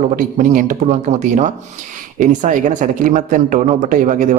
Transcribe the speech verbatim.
ඔබට ඉක්මනින් එන්න පුළුවන්කම තියෙනවා. ඒ නිසා ඒ ගැන සැලකිලිමත් වෙන්න ඕන. ඔබට ඒ වගේ